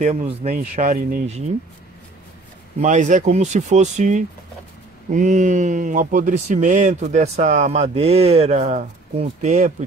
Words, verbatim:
temos nem Shari nem Jin, mas é como se fosse um apodrecimento dessa madeira com o tempo.